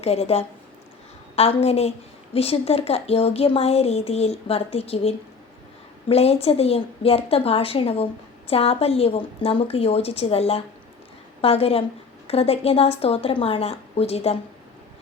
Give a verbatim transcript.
കരുത്. അങ്ങനെ വിശുദ്ധർക്ക് യോഗ്യമായ രീതിയിൽ വർത്തിക്കുവിൻ. മ്ലേച്ഛതയും വ്യർത്ഥഭാഷണവും ചാപല്യവും നമുക്ക് യോജിച്ചതല്ല. പകരം കൃതജ്ഞതാസ്തോത്രമാണ് ഉചിതം.